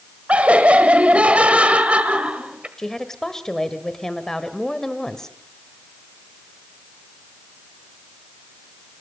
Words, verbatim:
She had expostulated with him about it more than once.